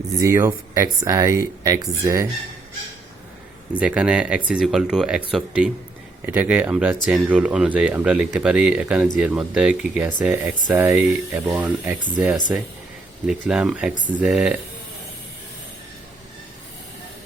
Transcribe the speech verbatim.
g of xi xj যেখানে x is equal to x of t, এটাকে আমরা chain rule অনুযায়ী আমরা লিখতে পারি। এখানে g এর মধ্যে কি কি আছে, xi এবং xj আছে, লিখলাম xj